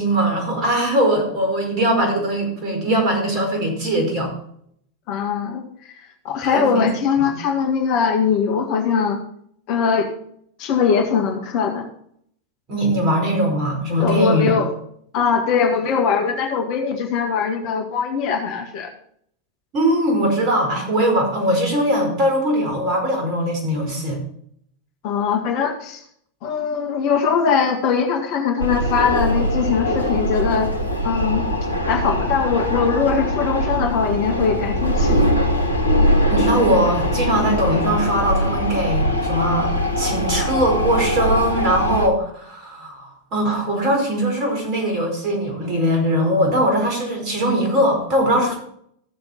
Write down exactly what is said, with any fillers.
嘛，然后啊，我我我一定要把这个东西，不是一定要把这个消费给戒掉，嗯，哦，还有我的太费劲。天呐，他的那个引游好像，呃，是不是也挺能氪的？你你玩那种吗？什么我我电影人？没有啊，对，我没有玩过，但是我闺蜜之前玩那个光夜，好像是。嗯，我知道，哎，我也玩，我其实有点代入不了，我玩不了那种类型的游戏。哦，反正，嗯，有时候在抖音上看看他们发的那剧情视频，觉得，嗯，还好吧。但我我如果是初中生的话，我应该会感兴趣。你知道我经常在抖音上刷到他们给什么秦彻过生，然后，嗯，我不知道秦彻是不是那个游戏里里的人物，但我知道他是其中一个，但我不知道是